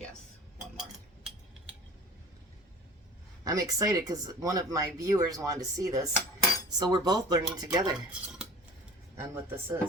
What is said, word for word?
Yes, one more. I'm excited because one of my viewers wanted to see this. So we're both learning together on what this is.